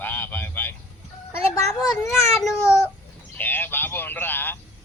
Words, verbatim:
Bye bye. బాబు ఉండరా నువ్వు? ఏ బాబు ఉండరా?